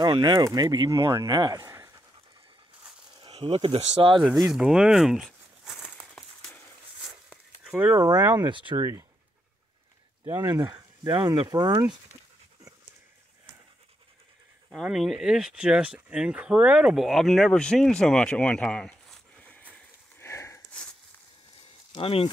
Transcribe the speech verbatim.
I don't know, maybe even more than that. Look at the size of these blooms. Clear around this tree. Down in the down in the ferns. I mean, it's just incredible. I've never seen so much at one time. I mean,